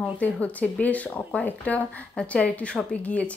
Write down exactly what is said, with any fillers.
ওদের হচ্ছে বেশ কয়েকটা চ্যারিটি শপে গিয়েছি।